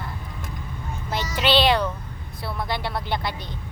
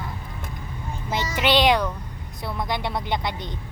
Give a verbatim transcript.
May trail. So maganda maglakad dito.